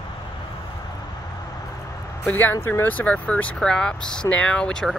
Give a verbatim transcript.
We've gotten through most of our first crops now, which are